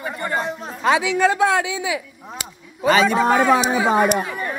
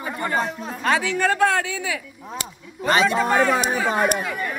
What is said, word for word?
അത് നിങ്ങൾ പാടിയെന്ന്